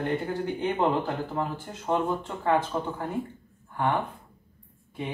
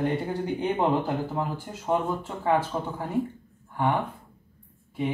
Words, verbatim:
তাহলে এটাকে যদি এ বলো তাহলে তোমার হচ্ছে সর্বোচ্চ কাজ কতখানি, হাফ